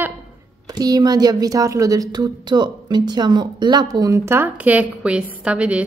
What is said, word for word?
Prima di avvitarlo del tutto mettiamo la punta, che è questa, vedete?